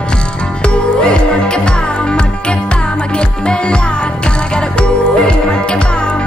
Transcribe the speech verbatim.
Ma che fa, ma che fa, ma che bella, cara cara, uh, ma che fa.